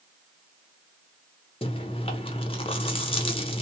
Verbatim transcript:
(no speech)